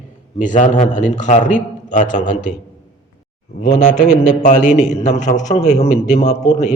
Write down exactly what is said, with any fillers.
mizan han anin kharit a chang ante vona tangin nepali ni nam sang sang hei homin dimapur ni